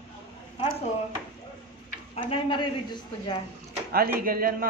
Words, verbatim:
Kaso, ano yung marireduce ko dyan? Ah, legal yan, ma.